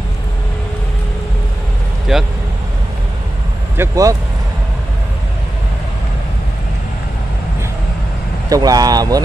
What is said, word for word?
Chất Chất Quốc. Chung là bữa